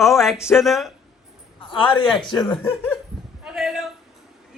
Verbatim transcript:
ਉਹ ਐਕਸ਼ਨ ਆ ਰਿਐਕਸ਼ਨ